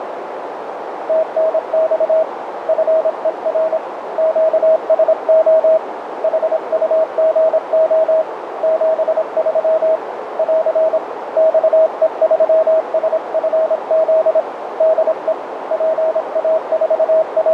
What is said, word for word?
(no speech)